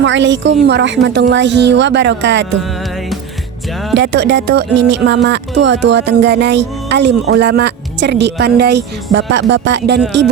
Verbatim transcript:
Assalamualaikum warahmatullahi wabarakatuh. Datuk-datuk, nenek mama, tua-tua tengganai, alim ulama, cerdik pandai, bapak-bapak dan ibu